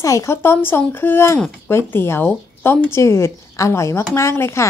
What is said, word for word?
ใส่ข้าวต้มทรงเครื่องก๋วยเตี๋ยวต้มจืดอร่อยมากๆเลยค่ะ